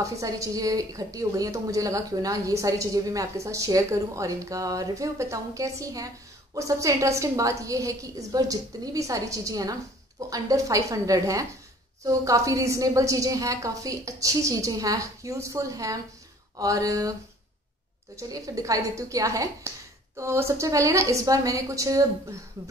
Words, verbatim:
काफ़ी सारी चीज़ें इकट्ठी हो गई हैं, तो मुझे लगा क्यों ना ये सारी चीज़ें भी मैं आपके साथ शेयर करूं और इनका रिव्यू बताऊं कैसी हैं। और सबसे इंटरेस्टिंग बात ये है कि इस बार जितनी भी सारी चीज़ें हैं ना वो अंडर फाइव हंड्रेड हैं। सो so, काफ़ी रीज़नेबल चीज़ें हैं, काफ़ी अच्छी चीज़ें हैं, यूज़फुल हैं। और तो चलिए फिर दिखाई देती हूँ क्या है। तो सबसे पहले ना इस बार मैंने कुछ